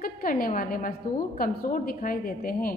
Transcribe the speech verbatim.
मेहनत करने वाले मजदूर कमज़ोर दिखाई देते हैं।